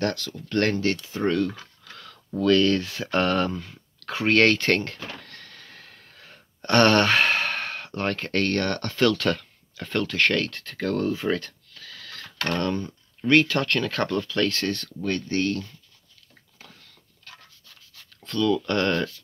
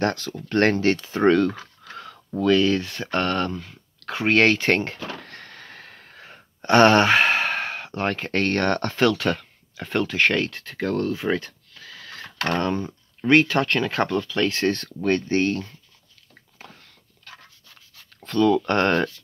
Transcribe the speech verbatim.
that sort of blended through with um, creating uh, like a, uh, a filter, a filter shade to go over it. Um, retouching a couple of places with the floor, uh,